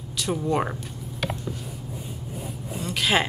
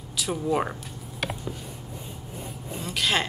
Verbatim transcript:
to warp. Okay.